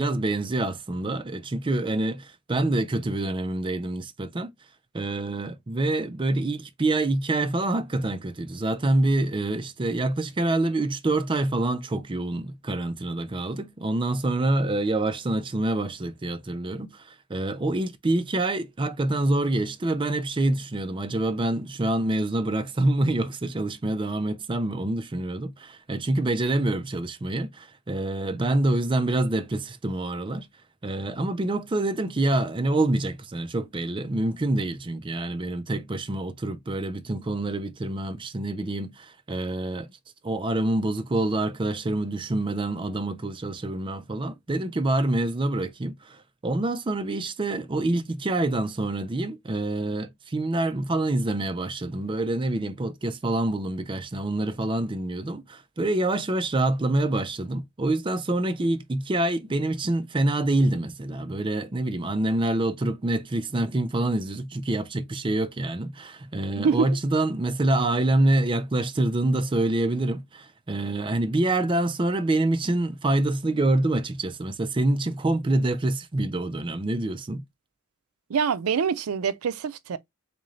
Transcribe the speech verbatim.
Biraz benziyor aslında. E, Çünkü hani ben de kötü bir dönemimdeydim nispeten. E, Ve böyle ilk bir ay iki ay falan hakikaten kötüydü. Zaten bir e, işte yaklaşık herhalde bir üç dört ay falan çok yoğun karantinada kaldık. Ondan sonra e, yavaştan açılmaya başladık diye hatırlıyorum. E, o ilk bir iki ay hakikaten zor geçti ve ben hep şeyi düşünüyordum. Acaba ben şu an mezuna bıraksam mı yoksa çalışmaya devam etsem mi onu düşünüyordum. E, çünkü beceremiyorum çalışmayı. Ee, ben de o yüzden biraz depresiftim o aralar. Ee, ama bir noktada dedim ki ya hani olmayacak bu sene çok belli. Mümkün değil çünkü yani benim tek başıma oturup böyle bütün konuları bitirmem işte ne bileyim e, o aramın bozuk olduğu arkadaşlarımı düşünmeden adam akıllı çalışabilmem falan. Dedim ki bari mezuna bırakayım. Ondan sonra bir işte o ilk iki aydan sonra diyeyim e, filmler falan izlemeye başladım. Böyle ne bileyim podcast falan buldum birkaç tane onları falan dinliyordum. Böyle yavaş yavaş rahatlamaya başladım. O yüzden sonraki ilk iki ay benim için fena değildi mesela. Böyle ne bileyim annemlerle oturup Netflix'ten film falan izliyorduk. Çünkü yapacak bir şey yok yani. Ee, o açıdan mesela ailemle yaklaştırdığını da söyleyebilirim. Ee, hani bir yerden sonra benim için faydasını gördüm açıkçası. Mesela senin için komple depresif miydi o dönem? Ne diyorsun? Ya benim için depresifti.